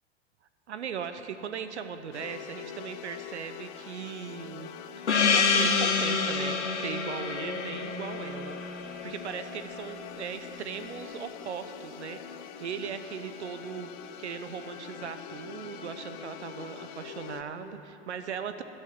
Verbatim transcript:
Amiga, eu acho que quando a gente amadurece, a gente também percebe que os nossos não compensa, né? Ser igual ele, nem igual ela. Porque parece que eles são é, extremos opostos, né? Ele é aquele todo querendo romantizar tudo, achando que ela estava apaixonada, mas ela